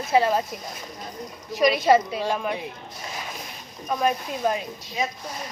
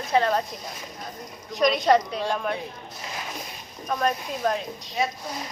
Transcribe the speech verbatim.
ছাড়া বাঁচি না। সরিষার তেল আমার আমার ফেভারিট।